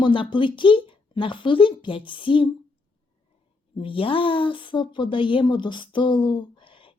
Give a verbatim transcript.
на плиті на хвилин п'ять-сім. М'ясо подаємо до столу,